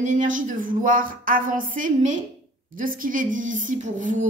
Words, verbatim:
Une énergie de vouloir avancer, mais de ce qu'il est dit ici pour vous